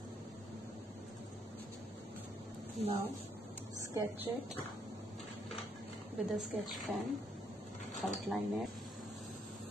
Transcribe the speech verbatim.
Now sketch it with a sketch pen, outline it.